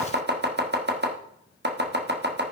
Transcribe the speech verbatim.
(no speech)